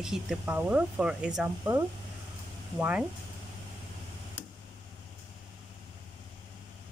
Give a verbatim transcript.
heater power, for example one,